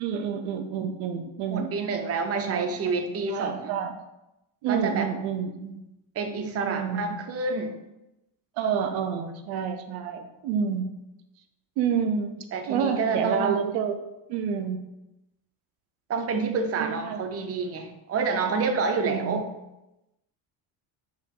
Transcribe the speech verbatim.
อืมอืมอืมอืมอืมอืมหมดปีหนึ่งแล้วมาใช้ชีวิตปีใช่สองใช่อืมก็จะแบบอืมอืมเป็นอิสระอืมมากขึ้นเออเออใช่ใช่อืมอืมเออแต่ทีนี้ก็จะเสียต้องดายเหลือเกินอืมต้องเป็นที่ปรึกษาน้องใช่เขาดีๆไงโอ้ยแต่น้องเขาเรียบร้อยอยู่แล้ว